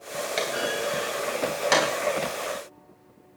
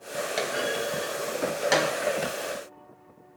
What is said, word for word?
(no speech)